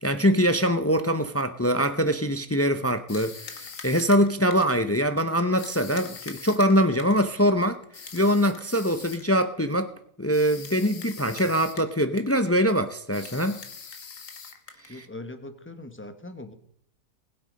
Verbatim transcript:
Yani çünkü yaşam ortamı farklı, arkadaş ilişkileri farklı, e, hesabı kitabı ayrı. Yani bana anlatsa da çok anlamayacağım ama sormak ve ondan kısa da olsa bir cevap duymak e, beni bir parça rahatlatıyor. Biraz böyle bak istersen. Ha? Yok öyle bakıyorum zaten ama bu